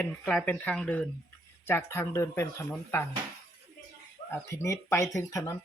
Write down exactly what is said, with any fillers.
กลายเป็นทางเดินจากทางเดินเป็นถนนตันทีนี้ไปถึงถนน